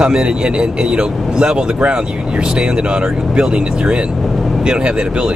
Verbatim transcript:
come in and, and, and, and you know, level the ground you, you're standing on or building that you're in. They don't have that ability.